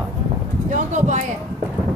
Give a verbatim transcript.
Don't go by it.